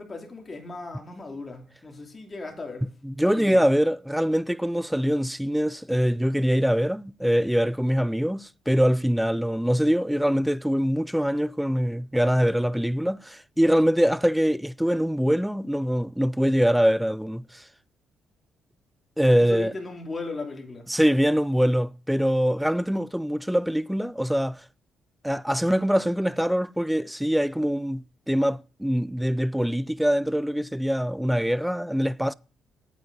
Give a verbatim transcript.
me parece como que es más, más madura. No sé si llegaste a ver. Yo llegué a ver, realmente cuando salió en cines, eh, yo quería ir a ver, eh, y a ver con mis amigos, pero al final no, no se dio y realmente estuve muchos años con eh, ganas de ver la película y realmente hasta que estuve en un vuelo no, no, no pude llegar a ver algún... O sea, viste en un vuelo la película. Sí, vi en un vuelo, pero realmente me gustó mucho la película. O sea, ha- hace una comparación con Star Wars porque sí hay como un tema mm, de, de política dentro de lo que sería una guerra en el espacio.